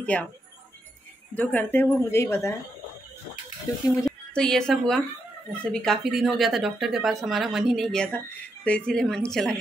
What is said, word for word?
क्या जो करते हैं वो मुझे ही पता है, क्योंकि मुझे तो ये सब हुआ। वैसे भी काफ़ी दिन हो गया था, डॉक्टर के पास हमारा मन ही नहीं गया था, तो इसीलिए मन ही चला गया।